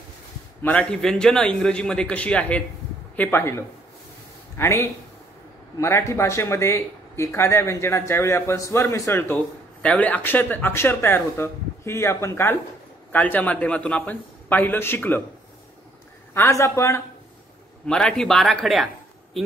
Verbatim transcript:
मराठी व्यंजनं इंग्रजीमध्ये कशी आहेत हे पाहिलं आणि मराठी भाषेमध्ये एखाद्या व्यंजनात ज्यावेळी आपण स्वर मिसळतो त्यावेळी अक्षर अक्षर तयार होतं ही आपण काल कालच्या माध्यमातून आपण पाहिलं शिकलं। आज आपण मराठी बाराखड्या